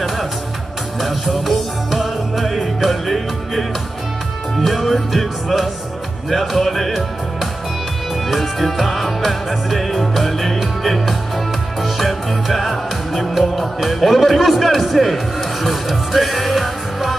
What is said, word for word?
Nešamų sparnai galingi, jau ir tikslas netoli. Viens kitam mes reikalingi, šiam gyvenimo keliu. O dabar jūs garsiai! Šitas vėjas